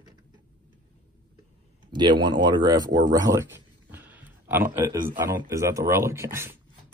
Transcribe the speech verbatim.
Yeah, one autograph or relic. I don't, is, I don't, is that the relic?